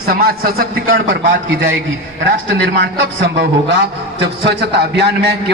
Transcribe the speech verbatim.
समाज सशक्तिकरण पर बात की जाएगी। राष्ट्र निर्माण तब संभव होगा जब स्वच्छता अभियान में